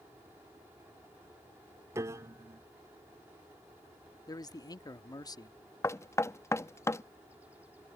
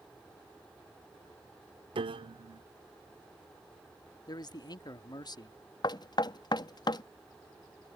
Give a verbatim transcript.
There is the Anchor of Mercy.